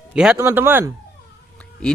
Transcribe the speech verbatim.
Lihat teman-teman.